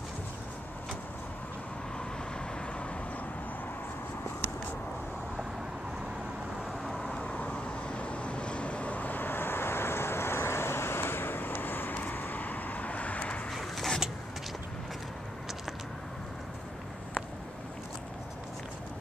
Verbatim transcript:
(no speech)